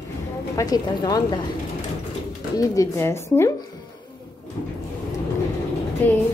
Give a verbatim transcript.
Pakeitė zondą į didesnį. Tai